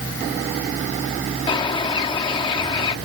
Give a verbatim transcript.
(no speech)